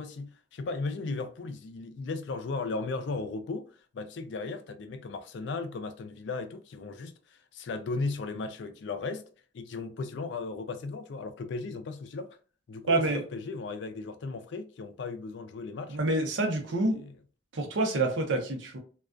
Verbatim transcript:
Si, je sais pas, imagine Liverpool, ils, ils- ils laissent leurs joueurs, leurs meilleurs joueurs au repos, bah tu sais que derrière, tu as des mecs comme Arsenal, comme Aston Villa et tout, qui vont juste se la donner sur les matchs euh, qui leur restent et qui vont possiblement re- repasser devant, tu vois. Alors que le P S G, ils ont pas ce souci-là. Du coup, Ouais, là, c'est sûr que mais, P S G vont arriver avec des joueurs tellement frais qui n'ont pas eu besoin de jouer les matchs. ouais, mais ça, du coup, Et pour toi, c'est la faute à qui, tu vois?